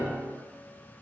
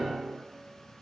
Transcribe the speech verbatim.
(no speech)